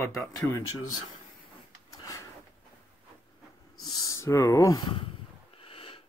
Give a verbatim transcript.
about two inches. So